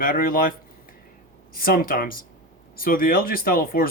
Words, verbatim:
battery life? Sometimes. So the L G Stylo four